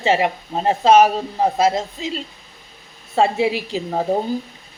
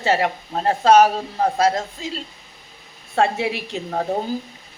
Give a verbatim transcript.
ചരം മനസ്സാകുന്ന സരസിൽ സഞ്ചരിക്കുന്നതും